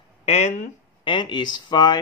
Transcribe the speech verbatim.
n, n is five.